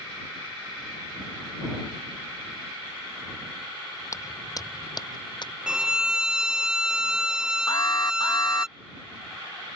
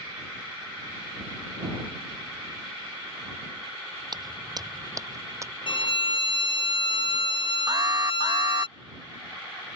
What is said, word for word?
(no speech)